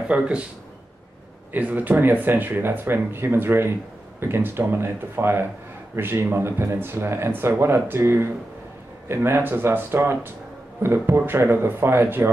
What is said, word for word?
Focus is the twentieth century. That's when humans really begin to dominate the fire regime on the peninsula. And so what I do in that is I start with a portrait of the fire geography.